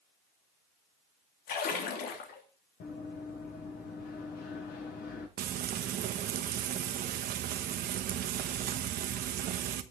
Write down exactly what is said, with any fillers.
(no speech)